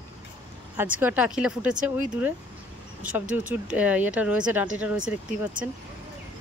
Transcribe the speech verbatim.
আজকে একটা আখিলা ফুটেছে ওই দূরে, সবচেয়ে উঁচু ইয়েটা রয়েছে, ডাঁটিটা রয়েছে দেখতেই পাচ্ছেন।